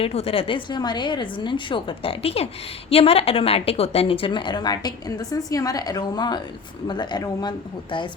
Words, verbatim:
होते रहते हैं, इसलिए हमारे रेजोनेंस शो करता है, ठीक है। ये हमारा एरोमेटिक होता है नेचर में, एरोमेटिक इन द सेंस ये हमारा एरोमा मतलब एरोमा होता है